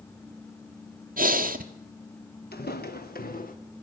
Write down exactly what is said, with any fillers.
(no speech)